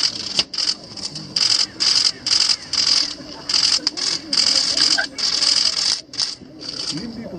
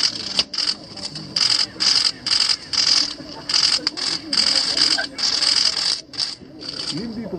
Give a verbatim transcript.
Hindi ko